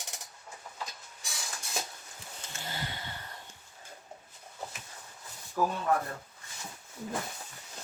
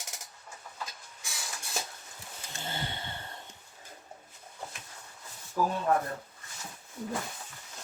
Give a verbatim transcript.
Kung yung camera.